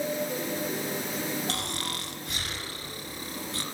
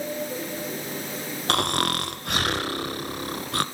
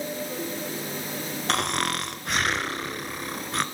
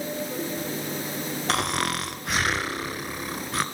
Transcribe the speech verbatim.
(no speech)